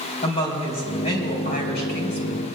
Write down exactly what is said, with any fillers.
among his many Irish kinsmen.